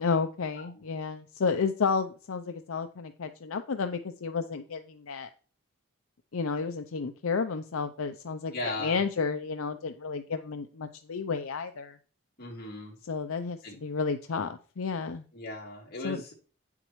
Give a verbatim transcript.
Okay, yeah. So it's all sounds like it's all kinda catching up with him because he wasn't getting that you know, he wasn't taking care of himself, but it sounds like that Yeah. manager, you know, didn't really give him an much leeway either. Mhm. So that has to It be really tough, yeah. Yeah, it So was